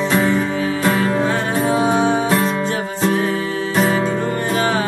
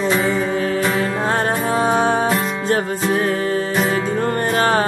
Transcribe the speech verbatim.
(no speech)